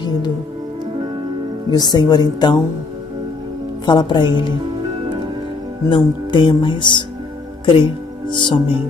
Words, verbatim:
E o Senhor então fala para ele: não temas, crê somente.